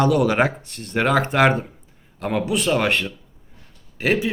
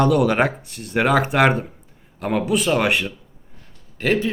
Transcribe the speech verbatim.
olarak sizlere aktardım. Ama bu savaşın hepimiz